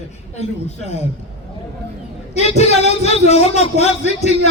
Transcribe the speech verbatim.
elungusana ithi ke lensizwe wamagwazi ithi